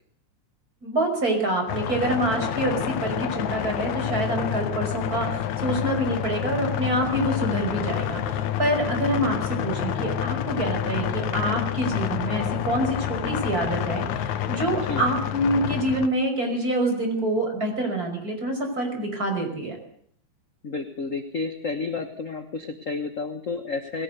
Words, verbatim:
बहुत सही कहा आपने कि अगर हम आज के और इसी पल की चिंता कर रहे हैं तो शायद हमें कल-परसों का सोचना भी नहीं पड़ेगा और अपने आप ही वो सुधर भी जाएगा। पर अगर हम आपसे पूछें कि आपको क्या लगता है कि आपके जीवन में ऐसी कौन-सी छोटी-सी आदत है, जो हुँ। आपके जीवन में कह लीजिए उस दिन को बेहतर बनाने के लिए थोड़ा-सा फ़र्क दिखा देती है? बिल्कुल, देखिए पहली बात तो मैं आपको सच्चाई बताऊँ तो ऐसा है